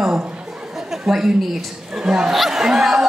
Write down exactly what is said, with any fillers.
know what you need. Yeah. And how